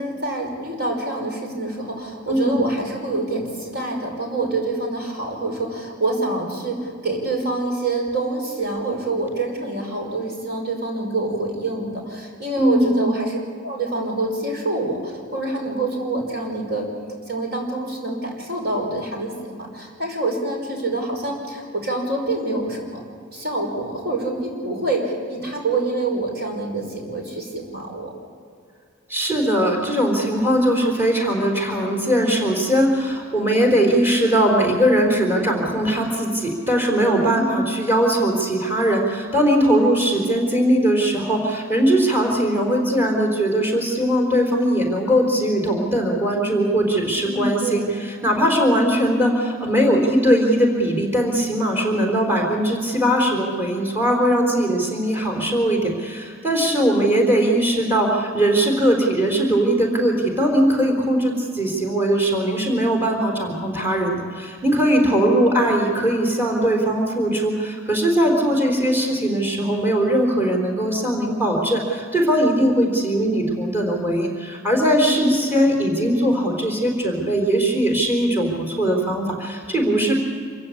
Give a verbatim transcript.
在遇到这样的事情的时候，我觉得我还是会有点期待的，包括我对对方的好，或者说我想要去给对方一些东西啊，或者说我真诚也好，我都是希望对方能给我回应的，因为我觉得我还是希望对方能够接受我，或者他能够从我这样的一个行为当中去能感受到我对他的喜欢。但是我现在却觉得好像我这样做并没有什么效果，或者说并不会，他不会因为我这样的一个行为去喜欢我。是的，这种情况就是非常的常见。首先，我们也得意识到，每一个人只能掌控他自己，但是没有办法去要求其他人。当你投入时间精力的时候，人之常情，人会自然的觉得说，希望对方也能够给予同等的关注或者是关心，哪怕是完全的呃没有一对一的比例，但起码说能到百分之七八十的回应，从而会让自己的心里好受一点。但是我们也得意识到，人是个体，人是独立的个体。当您可以控制自己行为的时候，您是没有办法掌控他人的。您可以投入爱意，可以向对方付出，可是在做这些事情的时候，没有任何人能够向您保证，对方一定会给予你同等的回应。而在事先已经做好这些准备，也许也是一种不错的方法。这不是